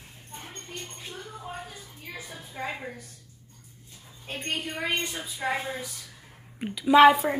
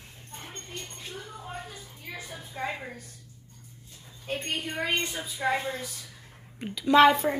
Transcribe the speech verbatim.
How many people? Who are this, your subscribers? A P, who are your subscribers? My friend.